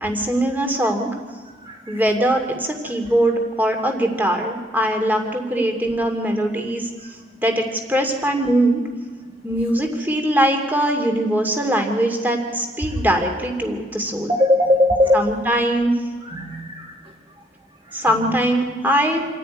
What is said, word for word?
and singing a song, whether it's a keyboard or a guitar. I love to creating a melodies that express my mood. Music feel like a universal language that speak directly to the soul. Sometime sometime I